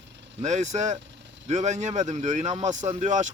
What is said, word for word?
Neyse diyor ben yemedim diyor. İnanmazsan diyor aç